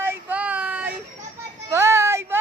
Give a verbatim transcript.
Bye, bye. Bye, bye.